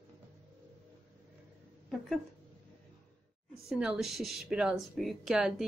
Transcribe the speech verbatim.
Bakın. İsin alışış biraz büyük geldi.